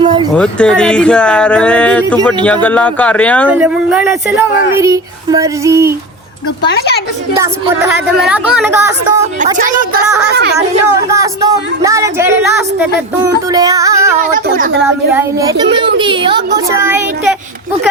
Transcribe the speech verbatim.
ਓ ਤੇਰੀ ਖੈਰ ਤੂੰ ਵੱਡੀਆਂ ਗੱਲਾਂ ਕਰ ਰਿਹਾ ਮੰਗਣਾ ਸਲਾਵਾ ਮੇਰੀ ਮਰਜ਼ੀ ਗੱਪਾਂ ਨਾ ਛੱਡ ਦਸ ਪੁੱਤ ਹੈ ਤੇ ਮੇਰਾ ਕੋਣ ਗਾਸ ਤੋਂ ਅੱਛਾ ਨਹੀਂ ਤਲਾ ਹਸਬਾਨੀ ਲੋਨ ਗਾਸ ਤੋਂ ਨਾਲ ਜਿਹੜੇ ਲਾਸਤੇ ਤੇ ਤੂੰ ਤੁਲਿਆ ਉੱਥੇ ਬਦਲਾ ਵੀ ਆਏ ਨੇ ਤੇ ਮਿਲੂਗੀ ਉਹ ਕੁਛ ਆਏ ਤੇ